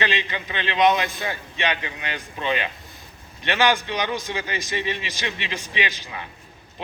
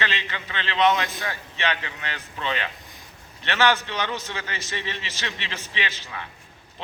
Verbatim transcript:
контролювалася ядерная зброя. Для нас, белорусов, это еще вельми небезпечно.